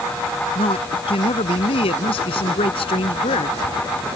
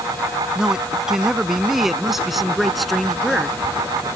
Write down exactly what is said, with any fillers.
No, it can never be me. It must be some great strange bird.